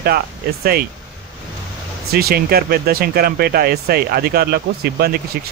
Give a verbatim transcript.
SI Shri Shankar, పెద్ద Shankarampet SI అధికారులకు సిబ్బందికి శిక్ష